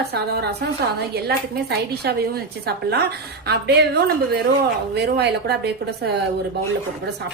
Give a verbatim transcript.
சாதம், ரசம் சாதம் எல்லாத்துக்குமே சைட் டிஷ்ஷாகவும் வச்சு சாப்பிடலாம். அப்படியே நம்ம வெறும் வெறும் வாயில கூட அப்படியே கூட ஒரு பவுல்ல போட்டு கூட சாப்பிடலாம்.